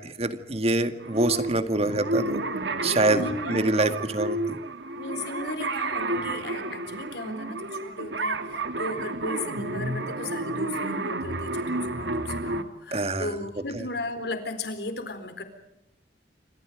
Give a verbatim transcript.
अगर ये वो सपना पूरा हो जाता तो शायद मेरी लाइफ़ कुछ और होती। नहीं, सिंगर ही ना हो क्योंकि ए एक्चुअली क्या होता है ना, जब छोटे होते हैं तो अगर कोई सिंगिंग वगैरह करते हैं तो सारे दोस्त वगैरह बोलते रहते हैं अच्छा तुम सुनाओ तुम सुनाओ। अ, तो फिर होता है। थोड़ा वो लगता है अच्छा ये तो काम मैं कर